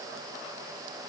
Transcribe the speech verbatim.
(no speech)